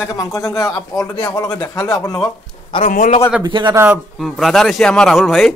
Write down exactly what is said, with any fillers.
তাকে মাংস chunks already আপোনালোকে দেখালোঁ আপোনালোকক আৰু মোৰ লগত এটা বিশেষ এটা ব্ৰাদাৰ আছে আমাৰ ৰাহুল ভাই